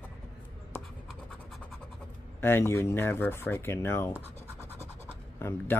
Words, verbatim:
And you never freaking know. I'm done.